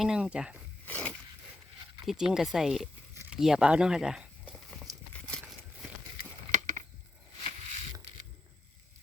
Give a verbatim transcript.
นึงจ้ะที่จริงก็ใส่เหยียบเอาเนาะค่ะจ้ะ